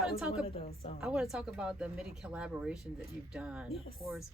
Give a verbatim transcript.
I want to talk about I want to talk about the many collaborations that you've done. Yes. Of course,